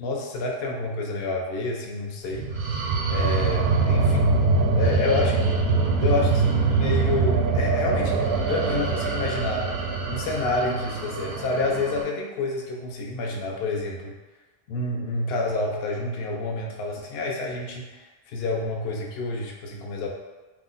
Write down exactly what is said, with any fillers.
Nossa, será que tem alguma coisa meio a ver, assim, não sei. É, enfim, é, eu acho que eu acho que meio. É, realmente, eu não consigo imaginar um cenário em que isso dê certo, sabe? Às vezes até tem coisas que eu consigo imaginar, por exemplo, um, um casal que tá junto em algum momento fala assim, ah, e se a gente fizer alguma coisa aqui hoje, tipo assim, começar